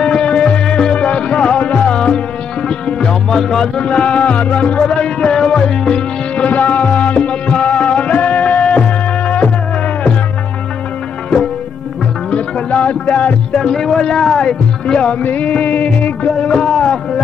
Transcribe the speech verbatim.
خلاص درستني ولاي يومي قلبي